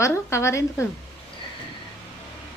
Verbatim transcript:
Cover cover ఎందుకు?